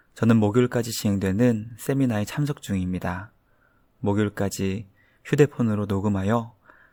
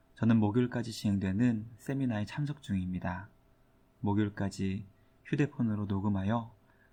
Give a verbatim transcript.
저는 목요일까지 진행되는 세미나에 참석 중입니다. 목요일까지 휴대폰으로 녹음하여